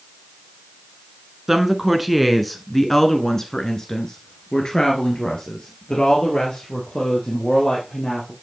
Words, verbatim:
Some of the courtiers, the elder ones for instance, wore traveling dresses, but all the rest were clothed in warlike panaplices